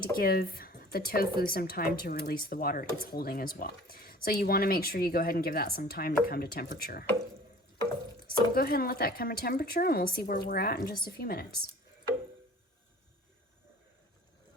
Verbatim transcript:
to give the tofu some time to release the water it's holding as well. So you want to make sure you go ahead and give that some time to come to temperature. So we'll go ahead and let that come to temperature, and we'll see where we're at in just a few minutes.